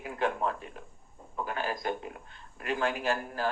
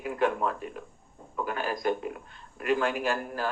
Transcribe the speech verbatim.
income మార్జిన్లో, ఓకేనా, ఎస్ఐపిలో remaining అన్ని